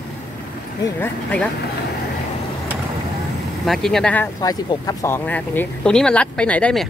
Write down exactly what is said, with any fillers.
นี่เห็นไหมไปแล้วมากินกันนะฮะซอยสิบหกทับสองนะฮะตรงนี้ตรงนี้มันลัดไปไหนได้ไหม